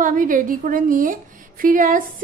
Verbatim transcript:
আমি রেডি করে নিয়ে ফিরে আসছি।